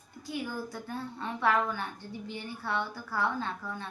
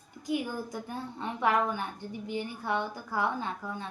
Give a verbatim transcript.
কী গো উত্তরটা? আমি পারবো না, যদি বিরিয়ানি খাও তো খাও, না খাও না।